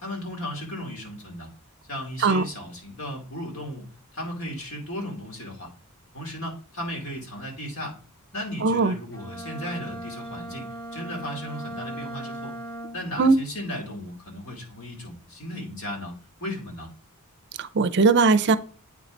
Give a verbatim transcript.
它们通常是更容易生存的。像一些哦，小型的哺乳动物，它们可以吃多种东西的话，同时呢，它们也可以藏在地下。那你觉得，哦，如果现在的地球环境真的发生很大的变化之后，那哪些嗯。现代动物可能会成为一种新的赢家呢？为什么呢？我觉得吧，像